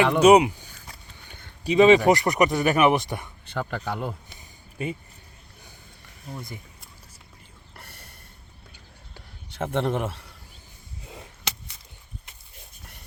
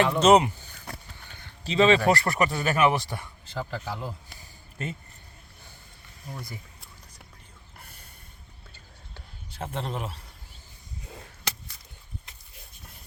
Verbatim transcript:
একদম কিভাবে ফোসফোস করতেছে দেখেন অবস্থা। সাপটা কালো এই বুঝি সাবধান করো।